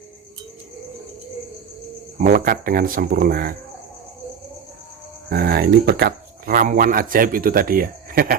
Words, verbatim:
melekat dengan sempurna. Nah, ini berkat ramuan ajaib itu tadi ya.